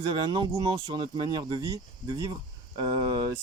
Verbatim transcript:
Vous avez un engouement sur notre manière de, vie, de vivre. Euh,